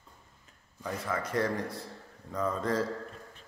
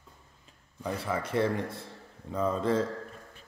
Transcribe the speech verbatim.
Nice hot cabinets and all that.